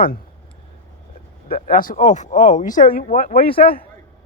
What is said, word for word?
That's off. Oh, you said what? What you said?